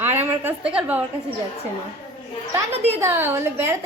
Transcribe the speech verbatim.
আর আমার কাছ থেকে আর বাবার কাছে যাচ্ছে না। টাকা দিয়ে দাও বলে বেড়াতে